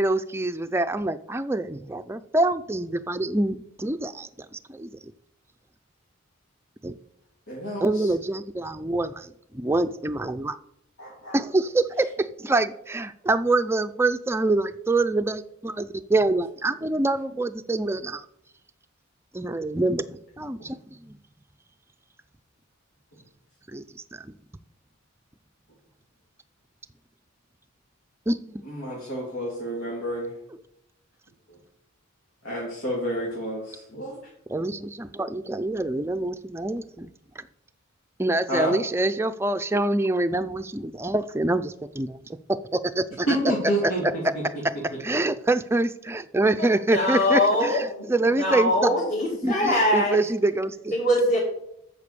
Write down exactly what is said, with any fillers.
those kids was at. I'm like, I would have never found things if I didn't do that. That was crazy. Like, every little jacket that I wore like once in my life. It's like I wore it for the first time and like threw it in the back closet again. Like I would have never brought this thing back out. And I remember like, oh, check it out. Crazy stuff. I'm so close to remembering. I am so very close. Alicia, it's your fault. You got you got to remember what you were asking. No, I said, uh, Alicia, it's your fault. She don't even remember what she was asking. I'm just picking up. No. So let me no, say something. He said. He, said she think I'm he was in,